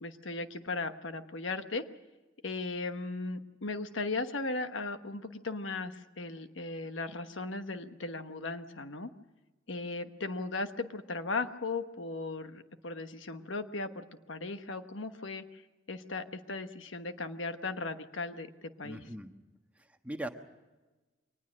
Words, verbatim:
estoy aquí para para apoyarte. Em, me gustaría saber, ah, un poquito más el, eh, las razones del de la mudanza, ¿no? Eh, ¿te mudaste por trabajo, por por decisión propia, por tu pareja, o cómo fue esta esta decisión de cambiar tan radical de de país? Ujú. Mira